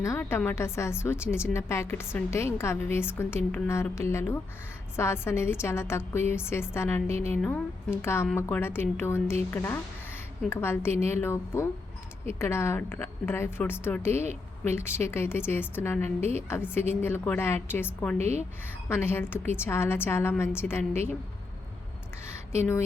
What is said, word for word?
టమాటా sauce చిన్న చిన్న packets ఉంటే ఇంకా అవి వేసుకుని తింటున్నారు పిల్లలు. సాస్ అనేది చాలా తక్కువ యూస్ చేస్తానండి నేను. ఇంకా అమ్మ కూడా తింటూ ఉంది ఇక్కడ. ఇంకా వాళ్ళు తినేలోపు ఇక్కడ డ్రై ఫ్రూట్స్ తోటి మిల్క్ షేక్ అయితే చేస్తున్నానండి. అవిసె గింజలు కూడా యాడ్ చేసుకోండి, మన హెల్త్కి చాలా చాలా మంచిదండి. నేను